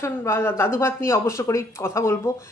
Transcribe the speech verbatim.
দাদু ভাত নিয়ে অবশ্য করেই কথা বলবো।